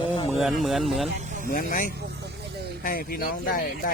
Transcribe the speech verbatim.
เหมือนเหมือนเหมือนเหมือนไหมให้พี่น้องได้ได้